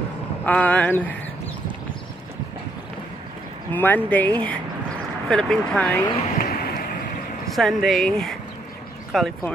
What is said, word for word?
on Monday, Philippine time, Sunday, California.